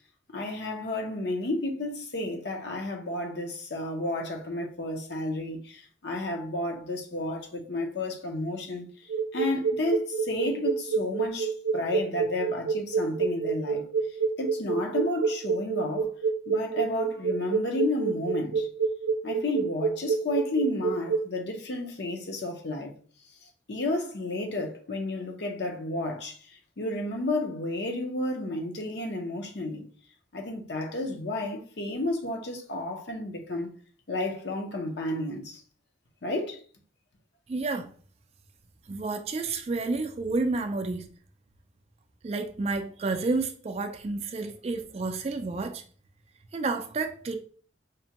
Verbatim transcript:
I have heard many people say that I have bought this uh, watch after my first salary. I have bought this watch with my first promotion, and they say it with so much pride that they have achieved something in their life. It's not about showing off, but about remembering a moment. I feel watches quietly mark the different phases of life. Years later, when you look at that watch, you remember where you were mentally and emotionally. I think that is why famous watches often become lifelong companions, right? Yeah, watches really hold memories. Like my cousin bought himself a fossil watch, and after cl-